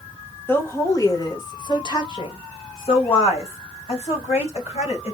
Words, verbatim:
So holy it is, so touching, so wise, and so great a credit it